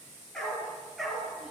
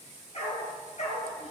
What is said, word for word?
(no speech)